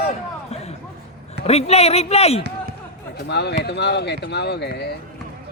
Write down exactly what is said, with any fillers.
Replay, replay! Eh, tumawag eh, tumawag eh, tumawag eh.